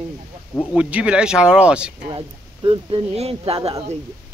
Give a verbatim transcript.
وتجيب العيش على راسك.